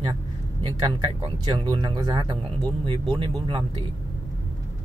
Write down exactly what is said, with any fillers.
nha. Những căn cạnh quảng trường luôn đang có giá tầm khoảng bốn mươi bốn đến bốn mươi lăm tỷ.